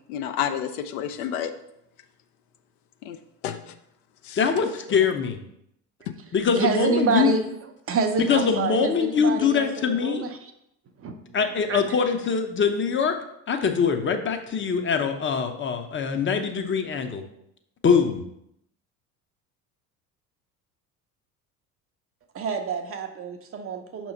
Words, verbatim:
you know, out of the situation. But hey. That would scare me. Because has the anybody, you, has because the moment you do that to me, I, according to, to New York, I could do it right back to you at a, uh, uh, a ninety degree angle. Boom. Had that happen, someone pull a